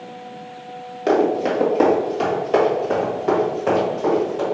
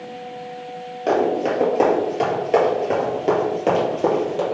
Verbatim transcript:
(no speech)